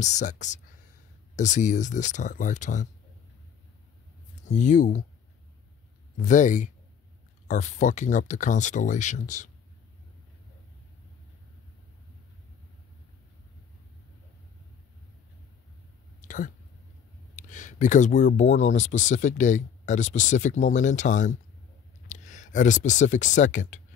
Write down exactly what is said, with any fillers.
sex as he is this time, lifetime. You, they are fucking up the constellations. Okay? Because we were born on a specific day, at a specific moment in time, at a specific second.